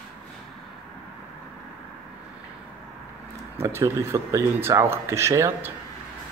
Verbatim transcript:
Natürlich wird bei uns auch geschert.